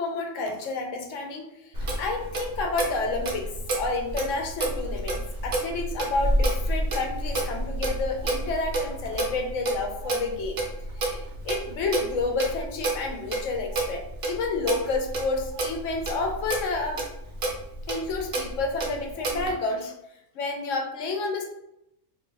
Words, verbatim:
promote cultural understanding. I think about the Olympics or international tournaments. Athletics about different countries come together, interact, and celebrate their love for the game. It builds global friendship and mutual respect. Even local sports events often uh, includes people from the different backgrounds. When you are playing on the